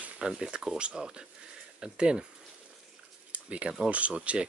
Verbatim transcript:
and it goes out. And then we can also check